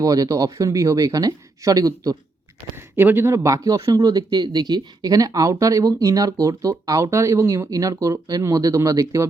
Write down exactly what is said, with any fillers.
পাওয়া যায়। তো অপশন বি হবে এখানে সঠিক উত্তর। এবার যদি আমরা বাকি অপশনগুলো দেখতে দেখি, এখানে আউটার এবং ইনার কোর, তো আউটার এবং ইনার কোর এর মধ্যে তোমরা দেখতে পাবে